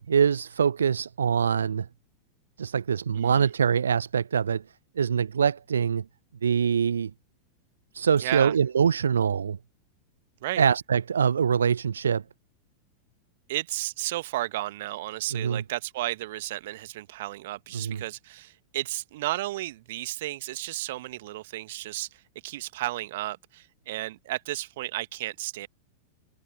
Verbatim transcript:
His focus on just like this monetary aspect of it is neglecting the Yeah. socio-emotional Right. aspect of a relationship. It's so far gone now, honestly, Mhm. like, that's why the resentment has been piling up just Mhm. because it's not only these things, it's just so many little things, just it keeps piling up, and at this point, I can't stan